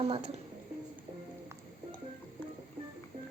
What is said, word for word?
Anlamadım.